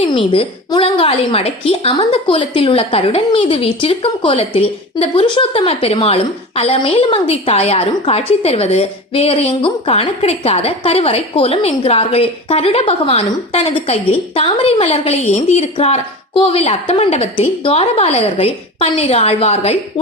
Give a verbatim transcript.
மீது முழங்காலை மடக்கி அமர்ந்த கோலத்தில் உள்ள கருடன் மீது வீற்றிருக்கும் கோலத்தில் இந்த புருஷோத்தம பெருமாளும் அலமேலுமங்கை தாயாரும் காட்சி தருவது வேறு எங்கும் காண கிடைக்காத கருவறை கோலம் என்கிறார்கள். கருட பகவானும் தனது கையில் தாமரை மலர்களை ஏந்தி இருக்கிறார். கோவில் அர்த்த மண்டபத்தில் துவாரபாலகர்கள், பன்னிரு ஆழ்வார்கள்,